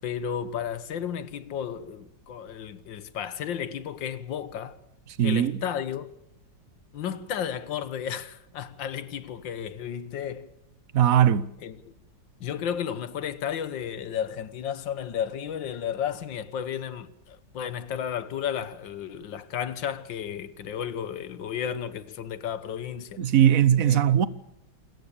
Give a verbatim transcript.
pero para hacer un equipo, co- el- el- para hacer el equipo que es Boca, el Sí, estadio no está de acorde a- al equipo que es, ¿viste? claro. El- yo creo que los mejores estadios de, de Argentina son el de River, el de Racing y después vienen, pueden estar a la altura las, las canchas que creó el, go- el gobierno, que son de cada provincia. Sí, en, en San Eh, Juan.